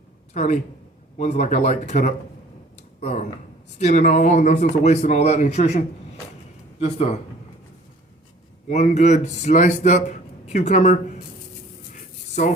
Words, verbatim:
tiny ones like I like to cut up um, skin and all, no sense of wasting all that nutrition. Just a one good sliced up cucumber,